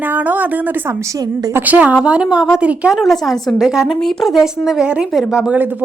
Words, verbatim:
ആണോ അത് എന്നൊരു സംശയം ഉണ്ട്. പക്ഷെ ആവാനും ആവാതിരിക്കാനുള്ള ചാൻസ് ഉണ്ട്. കാരണം ഈ പ്രദേശത്ത് നിന്ന് വേറെയും പെരുമ്പാമ്പുകൾ ഇത്